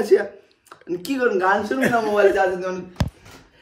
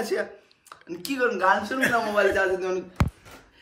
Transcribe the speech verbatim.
के गर्नु गान सुनौँ न मोबाइल चार्ज दिनु